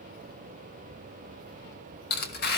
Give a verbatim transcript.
(no speech)